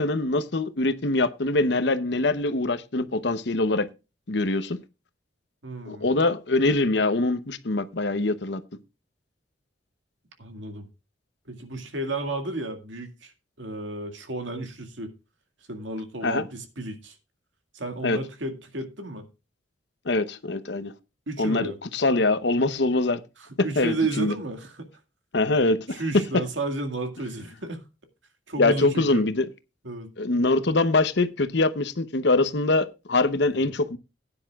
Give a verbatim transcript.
markanın nasıl üretim yaptığını ve neler nelerle uğraştığını potansiyel olarak görüyorsun. O Hmm, da öneririm ya. Onu unutmuştum bak bayağı iyi hatırlattın. anladım. Peki bu şeyler vardır ya büyük e, shonen üçlüsü. İşte Naruto, One Aha, Piece, Bleach. Sen onları evet. tüket, tükettin mi? Evet. Evet aynen. Üçünü Onlar de. kutsal ya. Olmazsa olmaz artık. Üçünü Evet de üçünde. izledin mi? Aha, evet. Çüş ben sadece Naruto izledim. Çok Ya uzun çok uzun. çünkü. Bir de Evet. Naruto'dan başlayıp kötü yapmışsın. Çünkü arasında harbiden en çok